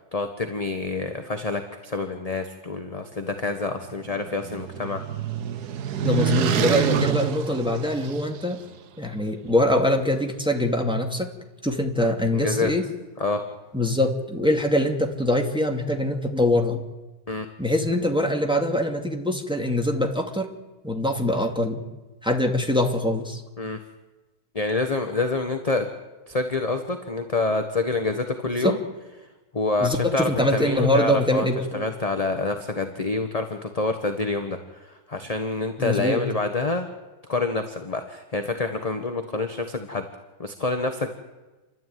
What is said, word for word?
تقعد ترمي فشلك بسبب الناس وتقول اصل ده كذا، اصل مش عارف ايه، اصل المجتمع. ده مظبوط. ده بقى يودينا بقى النقطة اللي بعدها، اللي هو انت يعني بورقة وقلم كده تيجي تسجل بقى مع نفسك، تشوف انت انجزت انجازات. ايه اه. بالظبط، وايه الحاجة اللي انت كنت ضعيف فيها محتاج ان انت تطورها، مم. بحيث ان انت الورقة اللي بعدها بقى لما تيجي تبص تلاقي الانجازات بقت اكتر والضعف بقى اقل، لحد ما يبقاش فيه ضعف خالص. مم. يعني لازم لازم ان انت تسجل، قصدك ان انت تسجل انجازاتك كل يوم، بالظبط. وعشان بالظبط، تشوف تعرف انت انت عملت ايه مين، النهارده وتعرف اه وهتعمل انت ايه بكره. اشتغلت على نفسك قد ايه، وتعرف انت اتطورت قد ايه اليوم ده، عشان انت الايام اللي مظبوط. بعدها تقارن نفسك بقى. يعني فاكر احنا كنا بنقول ما تقارنش نفسك بحد، بس قارن نفسك